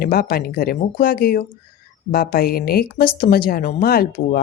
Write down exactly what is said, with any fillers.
બાપાની ઘરે મૂકવા ગયો. બાપાએ એને એક મસ્ત મજાનો માલપુઆ